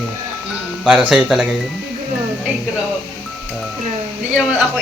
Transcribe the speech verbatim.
Para sa'yo talaga yun? Ay, grabe. Hindi uh, naman ako